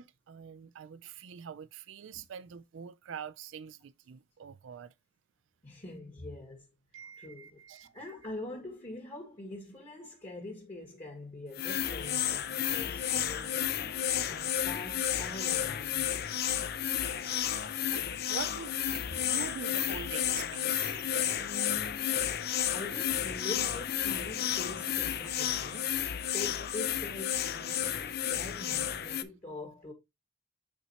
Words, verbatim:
And I would feel how it feels when the whole crowd sings with you. Oh God. Yes, true. And I want to feel how peaceful and scary space can be at the same time. That's all I want. What would you do the whole day experience? I would look for small space just to sit there, take good care of myself, grab my maybe talk to